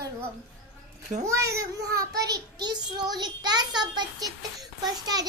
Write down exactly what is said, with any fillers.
वहाँ पर इतनी स्लो लिखता है, सब बच्चे फर्स्ट आ